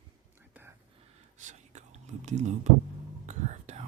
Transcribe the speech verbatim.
like that. So you go loop-de-loop, curve down.